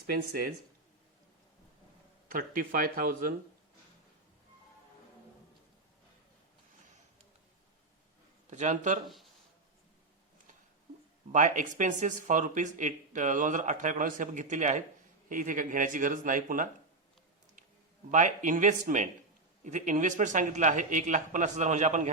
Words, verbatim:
expenses thirty-five thousand, त्याच्यानंतर bye expenses for rupees eight दोन हजार अठरा एकोणावीस हे घेतलेले आहेत, हे इथे घेण्याची गरज नाही. पुन्हा बाय इन्व्हेस्टमेंट, इथे इन्व्हेस्टमेंट सांगितलं आहे एक लाख पन्नास हजार म्हणजे आपण